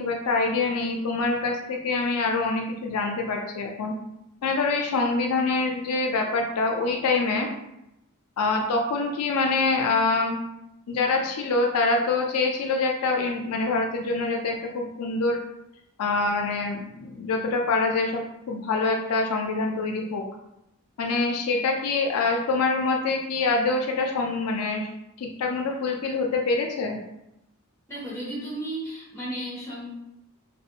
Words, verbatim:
খুব একটা আইডিয়া নেই, তোমার কাছ থেকে আমি আরো অনেক কিছু জানতে পারছি এখন। মানে ধরো এই সংবিধানের যে ব্যাপারটা ওই টাইমে আহ তখন কি মানে আহ যারা ছিল তারা তো চেয়েছিল যে একটা ইন- মানে ভারতের জন্য যাতে একটা খুব সুন্দর আহ মানে যতটা পারা যায় সব খুব ভালো একটা সংবিধান তৈরি হোক। মানে সেটা কি আহ তোমার মতে কি আদৌ সেটা সম- মানে ঠিকঠাক মতো ফুলফিল হতে পেরেছে? দেখো, যদি তুমি মানে